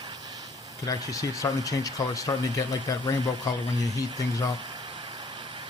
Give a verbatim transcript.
You can actually see it's starting to change color, starting to get like that rainbow color when you heat things up.